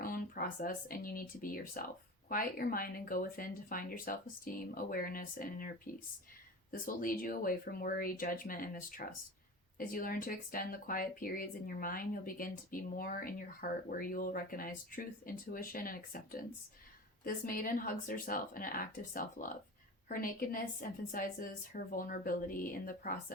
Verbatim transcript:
own process and you need to be yourself. Quiet your mind and go within to find your self-esteem, awareness, and inner peace. This will lead you away from worry, judgment, and mistrust. As you learn to extend the quiet periods in your mind, you'll begin to be more in your heart, where you will recognize truth, intuition, and acceptance. This maiden hugs herself in an act of self-love. Her nakedness emphasizes her vulnerability in the process